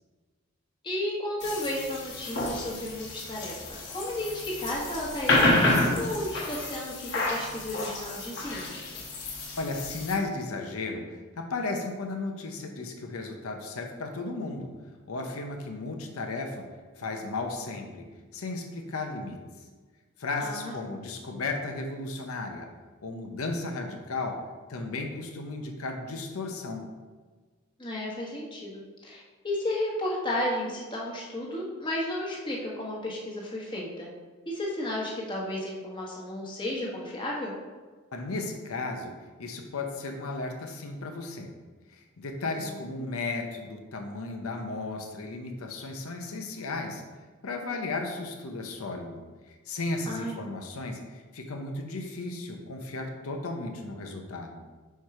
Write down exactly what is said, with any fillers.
E quando alguém está no time sobre multitarefa, como identificar se ela está exagerando ou distorcendo o que a pesquisa original dizia? Olha, sinais de exagero aparecem quando a notícia diz que o resultado serve para todo mundo, ou afirma que multitarefa faz mal sempre, sem explicar limites. Frases Ah, como descoberta revolucionária ou mudança radical também costumam indicar distorção. é, faz sentido. E se a reportagem cita um estudo, mas não explica como a pesquisa foi feita? Isso é sinal de que talvez a informação não seja confiável? Mas nesse caso, isso pode ser um alerta sim para você. Detalhes como o método, o tamanho da amostra e limitações são essenciais para avaliar se o estudo é sólido. Sem essas Ai, informações, fica muito difícil confiar totalmente no resultado.